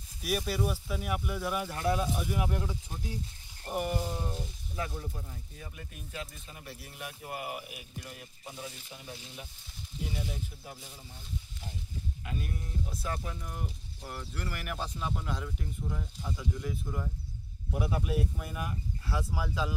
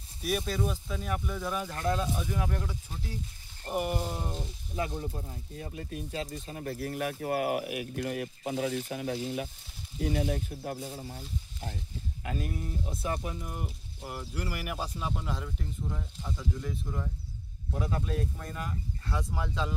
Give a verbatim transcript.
ते पेरू असताना आपलं जरा झाडाला अजून आपल्याकडे छोटी लागवड पण आहे की आपले तीन चार दिवसांना बॅगिंगला किंवा एक दीड एक पंधरा दिवसांना बॅगिंगला येण्यालायक सुद्धा आपल्याकडे माल आहे. आणि असं आपण जून महिन्यापासून आपण हार्वेस्टिंग सुरू आहे. आता जुलै सुरू आहे. परत आपला एक महिना हाच माल चालणार.